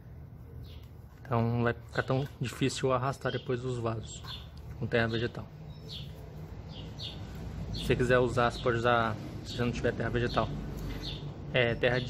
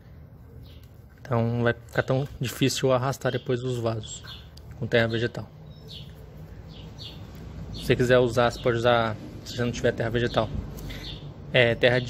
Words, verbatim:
Então não vai ficar tão difícil arrastar depois os vasos com terra vegetal. Se você quiser usar, você pode usar, se você não tiver terra vegetal, é, terra de